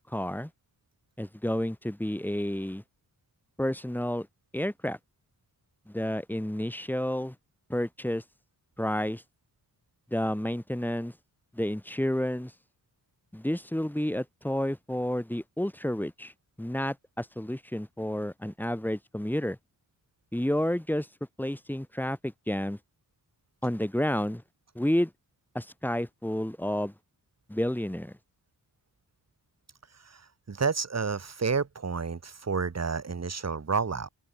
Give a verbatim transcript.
car. It's going to be a personal aircraft. The initial purchase price, the maintenance, the insurance. This will be a toy for the ultra rich, not a solution for an average commuter. You're just replacing traffic jams on the ground with a sky full of billionaires. That's a fair point for the initial rollout.